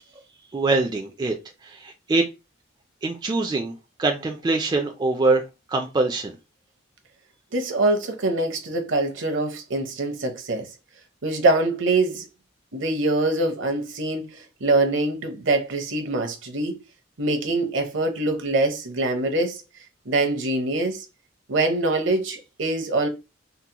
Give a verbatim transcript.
welding it, it in choosing contemplation over compulsion. This also connects to the culture of instant success, which downplays the years of unseen learning to, that precede mastery, making effort look less glamorous than genius when knowledge is all.